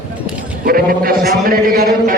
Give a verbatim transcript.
గురముక్క సామిరెడ్డి గారు